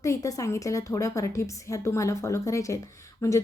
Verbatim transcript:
तर इथं सांगितलेल्या थोड्याफार टिप्स ह्या तुम्हाला फॉलो करायच्या आहेत, म्हणजे